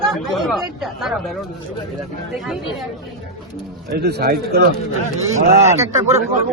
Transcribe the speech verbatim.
এই তো সাইড করো একটা করে